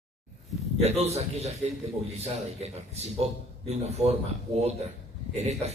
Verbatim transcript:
Y a toda aquella gente movilizada y que participó de una forma u otra en esta